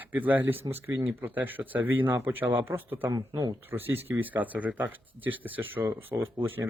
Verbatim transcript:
підлеглість Москві, ні про те, що це війна почала, а просто там, ну, російські війська. Це вже так тішитися, що слово сполучені